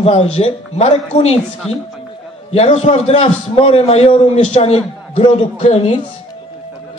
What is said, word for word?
Waldzie, Marek Kunicki, Jarosław Draf z More Majoru, mieszczanie Grodu Könic,